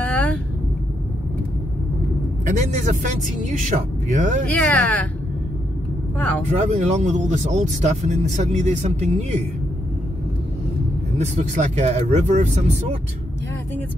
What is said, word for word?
Uh, and then there's a fancy new shop, yeah? Yeah. Like wow. Driving along with all this old stuff, and then suddenly there's something new. And this looks like a, a river of some sort. Yeah, I think it's